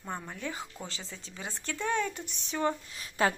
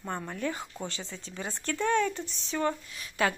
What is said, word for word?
Мама легко сейчас я тебе раскидаю тут все. Так,